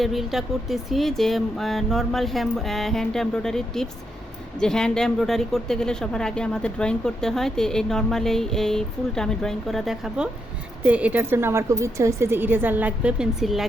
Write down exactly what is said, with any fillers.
রিলটা করতেছি যে normal hand hand embroidery tips, যে হ্যান্ড এমব্রয়ডারি করতে গেলে সবার আগে আমাদের ড্রয়িং করতে হয়। তো এই নর্মাল এই এই ফুলটা আমি ড্রয়িং করা দেখাবো। তো এটার জন্য আমার খুব ইচ্ছা হয়েছে যে ইরেজার লাগবে, পেন্সিল লাগবে।